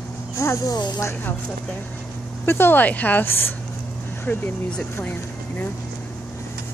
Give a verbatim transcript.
It has a little lighthouse up there. With a lighthouse. Caribbean music playing, you know?